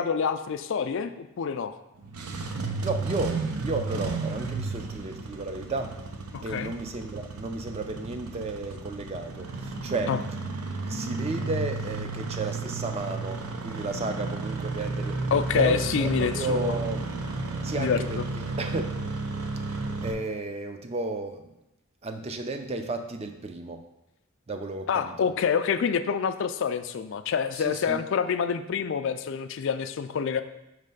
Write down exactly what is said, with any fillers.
le altre storie oppure no? No, io, io allora, ho anche visto il trailer, ti dico la verità, okay. E non mi sembra, non mi sembra per niente collegato. Cioè, ah. si vede eh, che c'è la stessa mano, quindi la saga comunque prende... Ok, eh, simile, insomma. Sì, anche è un tipo antecedente ai fatti del primo. Da quello che ah, ok, ok, quindi è proprio un'altra storia, insomma. Cioè, se, sì, se sì. è ancora prima del primo, penso che non ci sia nessun collegamento.